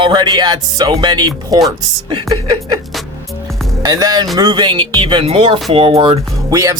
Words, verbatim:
already at so many ports. And then moving even more forward, we have